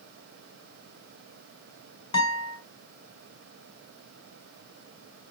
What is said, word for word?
(no speech)